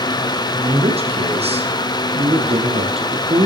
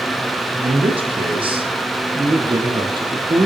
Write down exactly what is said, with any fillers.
Minute place, minute developed.